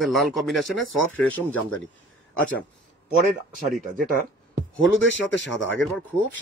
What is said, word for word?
লাল কম্বিনেশনে সফট রেশম জামদানি। আচ্ছা, পরের শাড়িটা যেটা হলুদের সাথে সাদা, আগের বার খুব